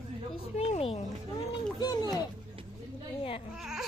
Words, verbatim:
He's swimming. Swimming's in it. Yeah.